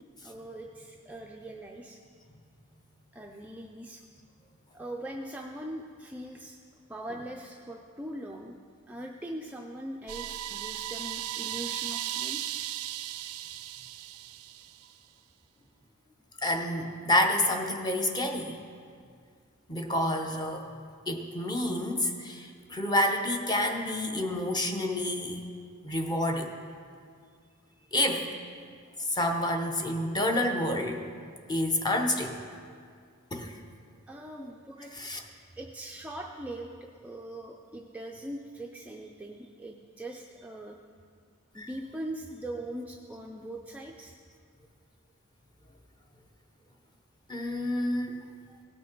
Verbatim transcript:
Uh, it's a realize, a release. Uh, when someone feels powerless for too long, hurting someone else gives them illusion of strength. And that is something very scary because uh, it means cruelty can be emotionally rewarding if someone's internal world is unstable. Um, but it's short-lived. Uh, it doesn't fix anything. It just uh, deepens the wounds on both sides. Mm,